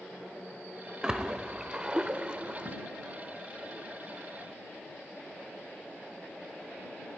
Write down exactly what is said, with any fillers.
(no speech)